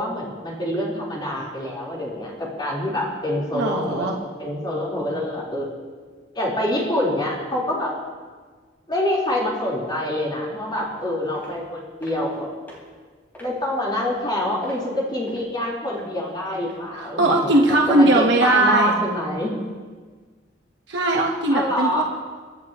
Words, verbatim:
ว่าเหมือนมันเป็นเรื่องธรรมดาไปแล้วอะเดี๋ยวนี้กับการที่แบบเป็นโซหรโล่อเป็นโซโล่ทราเวลเลอร์อะเอออย่างไปญี่ปุ่นเนี้ยเขาก็แบบไม่มีใครมาสนใจเลยนะว่าแบบเออเราไปคนเดียวไม่ต้องมานั่งแคร์ว่าเอ้ยฉันจะกินปิ้งย่างคนเดียวได้หรือเปล่าเอออ้อกินข้าวคนเดียวไม่ได้ใช่ไหมใช่อ้อกินอ๋อแบบเหรอเป็นพวก